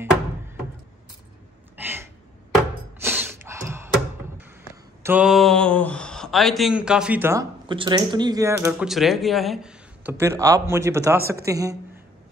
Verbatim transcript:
तो I think काफ़ी था, कुछ रह तो नहीं गया। अगर कुछ रह गया है तो फिर आप मुझे बता सकते हैं।